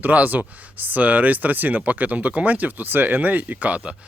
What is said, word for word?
одразу з реєстраційним пакетом документів, то це Еней і Ката.